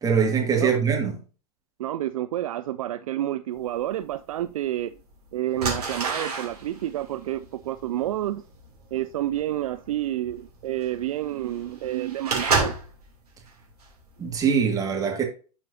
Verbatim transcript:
Pero dicen que sí es No, bueno. no, hombre, es un juegazo para que el multijugador es bastante eh, aclamado por la crítica porque po- con sus modos eh, son bien así, eh, bien eh, demandados. Sí, la verdad que